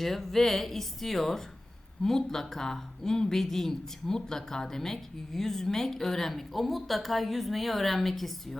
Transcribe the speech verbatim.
Ve istiyor mutlaka, unbedingt, mutlaka demek yüzmek, öğrenmek. O mutlaka yüzmeyi öğrenmek istiyor.